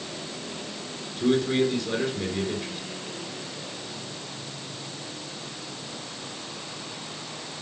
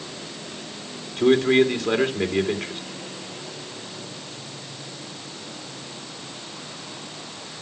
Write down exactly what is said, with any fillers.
Two or three of these letters may be of interest.